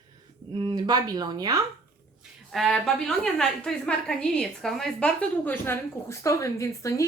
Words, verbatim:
Babilonia. Babilonia to jest marka niemiecka, ona jest bardzo długo już na rynku chustowym, więc to nie